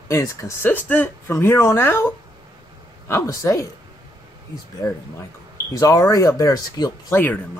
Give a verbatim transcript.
and it's consistent from here on out, I'm going to say it. He's better than Michael. He's already a better skilled player than Michael.